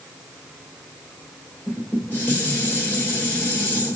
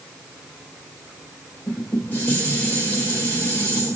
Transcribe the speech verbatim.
(no speech)